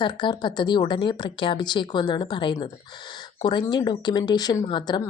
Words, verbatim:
സർക്കാർ പദ്ധതി ഉടനെ പ്രഖ്യാപിച്ചേക്കുമെന്നാണ് പറയുന്നത്. കുറഞ്ഞ ഡോക്യുമെൻറ്റേഷൻ മാത്രം